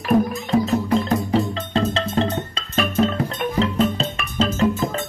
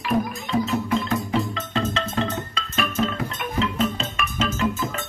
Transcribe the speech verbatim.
(no speech)